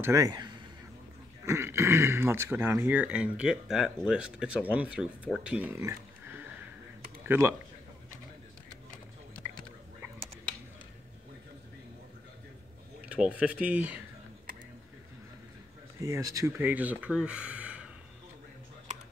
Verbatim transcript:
Today, let's go down here and get that list. It's a one through fourteen. Good luck. twelve fifty. He has two pages of proof.